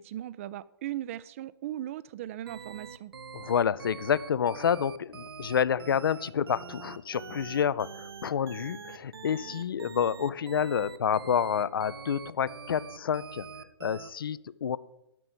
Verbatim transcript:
Effectivement, on peut avoir une version ou l'autre de la même information. Voilà, c'est exactement ça. Donc, je vais aller regarder un petit peu partout, sur plusieurs points de vue. Et si, bah, au final, par rapport à deux, trois, quatre, cinq euh, sites ou